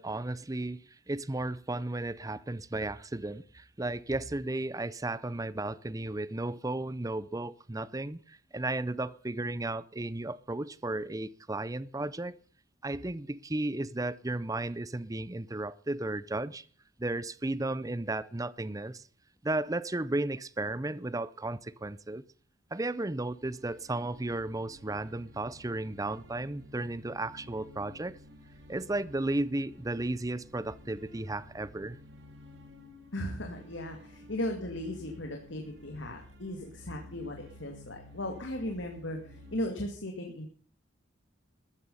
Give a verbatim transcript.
Honestly, it's more fun when it happens by accident. Like yesterday, I sat on my balcony with no phone, no book, nothing, and I ended up figuring out a new approach for a client project. I think the key is that your mind isn't being interrupted or judged. There's freedom in that nothingness that lets your brain experiment without consequences. Have you ever noticed that some of your most random thoughts during downtime turn into actual projects? It's like the lazy, the laziest productivity hack ever. Yeah, you know, the lazy productivity hack is exactly what it feels like. Well, I remember, you know, just sitting